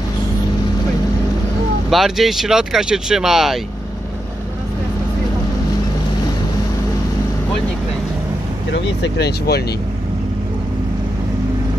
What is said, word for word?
Bardziej środka się trzymaj. Wolniej kręć. Kierownicę kręć wolniej.